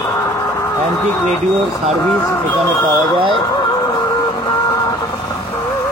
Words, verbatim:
Antique রেডিওর service এখানে পাওয়া যায়।